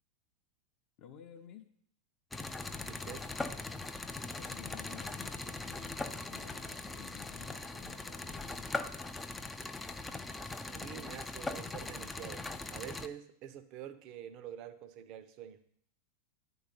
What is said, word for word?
¿Me voy a dormir? Sí, me hace, me hace mejor. A veces eso es peor que no lograr conciliar el sueño.